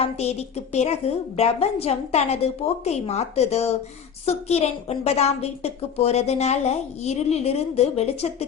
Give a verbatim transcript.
தேதிக்கு பிறகு பிரபஞ்சம் தனது போக்கை மாத்துது. சுக்கிரன் ஒன்பதாம் வீட்டுக்கு போறதுனால இருளிலிருந்து வெளிச்சத்துக்கு